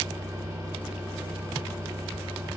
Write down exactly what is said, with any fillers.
(no speech)